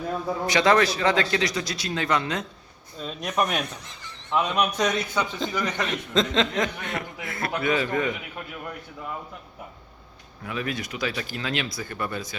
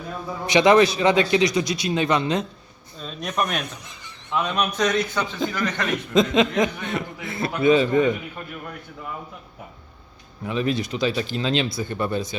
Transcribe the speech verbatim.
Wsiadałeś, Radek, kiedyś do dziecinnej wanny? E, nie pamiętam, ale mam C R X-a, przed chwilą jechaliśmy, więc wiesz, że ja tutaj woda kostką, jeżeli chodzi o wejście do auta, tak. Ale widzisz, tutaj taki na Niemcy chyba wersja.